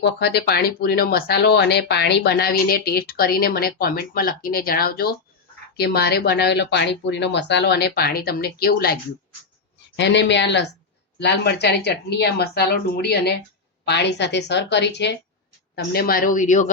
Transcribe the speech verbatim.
વખતે પાણીપુરીનો મસાલો અને પાણી બનાવીને ટેસ્ટ કરીને મને કોમેન્ટમાં લખીને જણાવજો કે મારે બનાવેલો પાણીપુરીનો મસાલો અને પાણી તમને કેવું લાગ્યું. એને મેં આ લસ લાલ મરચાંની ચટણી, આ મસાલો, ડુંગળી અને પાણી સાથે સર્વ કરી છે. તમને મારો વિડીયો